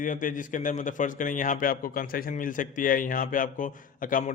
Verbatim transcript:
होती है जिसके अंदर मतलब फ़र्ज़ करें यहाँ पे आपको कंसेशन मिल सकती है, यहाँ पे आपको अकामोडेशन